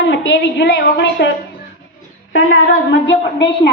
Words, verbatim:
ત્રેવીસ જુલાઈ ઓગણીસો સના રોજ મધ્યપ્રદેશના